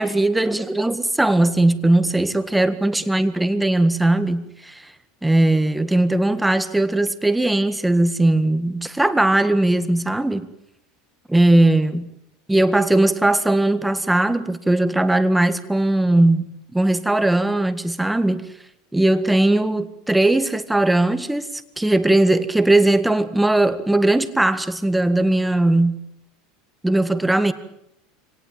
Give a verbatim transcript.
vida de transição, assim, tipo, eu não sei se eu quero continuar empreendendo, sabe? É, eu tenho muita vontade de ter outras experiências, assim, de trabalho mesmo, sabe? E eu passei uma situação no ano passado, porque hoje eu trabalho mais com, com restaurante, sabe? E eu tenho três restaurantes que, represe- que representam uma, uma grande parte, assim, da, da minha, do meu faturamento.